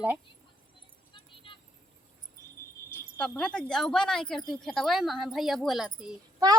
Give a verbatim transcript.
ले तब भे तो अबे नहीं करती खेतवे में भैया बोलत थी।